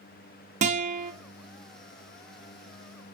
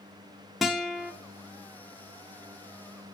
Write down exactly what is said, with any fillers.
(no speech)